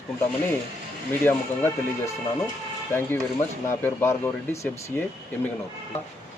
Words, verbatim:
ఉంటామని మీడియా ముఖంగా తెలియజేస్తున్నాను. Thank you very much. నా పేరు భార్గవ్ రెడ్డి, సెబ్ సిఏ, ఎమ్మిగనూరు.